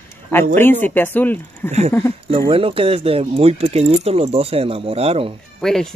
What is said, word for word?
al bueno, príncipe azul. Lo bueno que desde muy pequeñito los dos se enamoraron. Pues